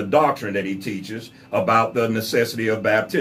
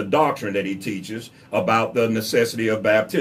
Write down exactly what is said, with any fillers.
the doctrine that he teaches about the necessity of baptism.